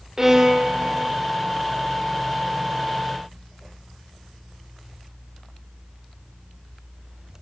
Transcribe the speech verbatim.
(no speech)